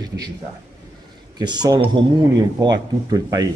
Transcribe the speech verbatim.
criticità che sono comuni un po' a tutto il paese.